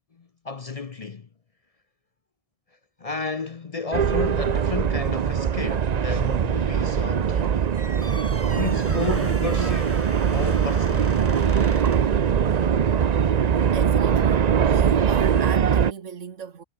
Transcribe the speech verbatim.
Absolutely. And they offer a different kind of escape than movies or T V. It's more immersive, more personal. Definitely. You are actively building the world